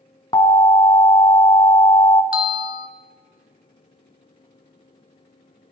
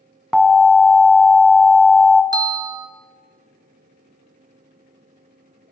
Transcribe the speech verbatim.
(no speech)